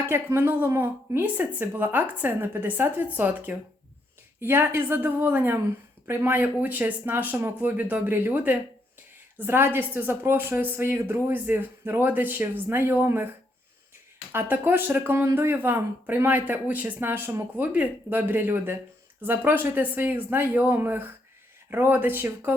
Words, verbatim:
Так як в минулому місяці була акція на п'ятдесят відсотків, я із задоволенням приймаю участь в нашому клубі «Добрі люди». З радістю запрошую своїх друзів, родичів, знайомих. А також рекомендую вам, приймайте участь в нашому клубі «Добрі люди». Запрошуйте своїх знайомих, родичів, колег.